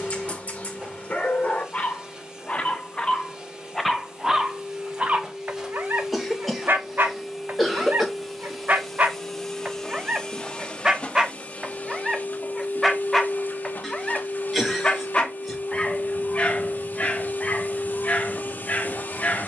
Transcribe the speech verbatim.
(no speech)